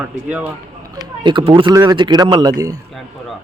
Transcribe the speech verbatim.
ਡਿੱਗਿਆ ਵਾ। ਇਹ ਕਪੂਰਥਲੇ ਦੇ ਵਿੱਚ ਕਿਹੜਾ ਮਹੱਲਾ ਜੀ? ਕੈਂਪੋਰਾ।